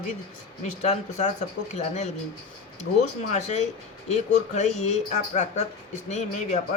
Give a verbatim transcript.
मिष्टान प्रसाद सबको खिलाने लगी। घोष महाशय एक और खड़े, ये अप्राकृत स्नेह में व्यापार